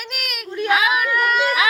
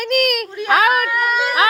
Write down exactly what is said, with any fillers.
Out!